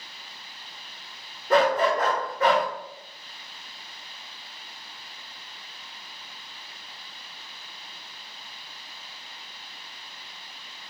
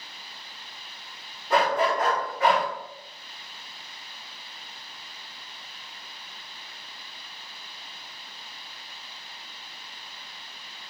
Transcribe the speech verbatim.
(no speech)